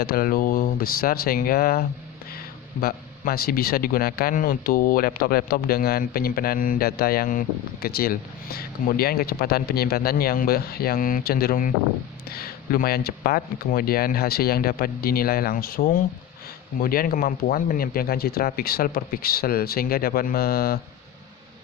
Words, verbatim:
terlalu besar sehingga masih bisa digunakan untuk laptop-laptop dengan penyimpanan data yang kecil. Kemudian kecepatan penyimpanan yang be, yang cenderung lumayan cepat, kemudian hasil yang dapat dinilai langsung, kemudian kemampuan menampilkan citra pixel per pixel sehingga dapat me,